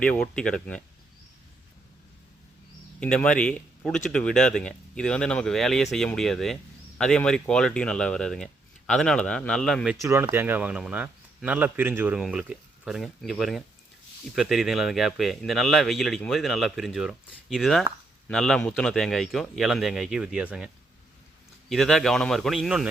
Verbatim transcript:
அப்படியே ஒட்டி கிடக்குங்க. இந்த மாதிரி பிடிச்சிட்டு விடாதுங்க. இது வந்து நமக்கு வேலையே செய்ய முடியாது. அதே மாதிரி குவாலிட்டியும் நல்லா வராதுங்க. அதனால தான் நல்லா மெச்சூர்டான தேங்காய் வாங்கினோம்னா நல்லா பிரிஞ்சு வருங்க. உங்களுக்கு பாருங்கள், இங்கே பாருங்கள், இப்போ தெரியுதுங்களா அந்த கேப்பு. இந்த நல்லா வெயில் அடிக்கும்போது இது நல்லா பிரிஞ்சு வரும். இதுதான் நல்லா முத்தின தேங்காய்க்கும் இளந்தேங்காய்க்கும் வித்தியாசங்க. இதை தான் கவனமாக இருக்கணும். இன்னொன்று,